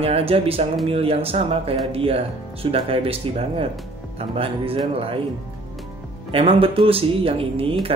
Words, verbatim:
aja bisa ngemil yang sama kayak dia, sudah kayak bestie banget. Tambah netizen lain. Emang betul sih yang ini